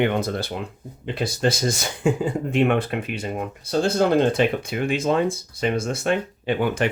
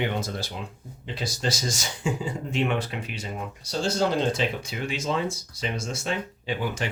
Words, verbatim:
Move on to this one, because this is the most confusing one. So this is only going to take up two of these lines, same as this thing. It won't take